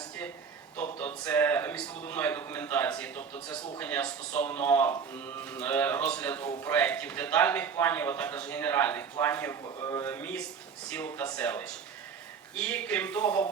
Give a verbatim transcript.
Тобто це містобудівної документації, тобто це слухання стосовно розгляду проєктів детальних планів, а також генеральних планів міст, сіл та селищ. І крім того,